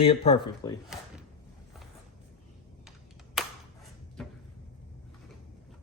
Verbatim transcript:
see it perfectly.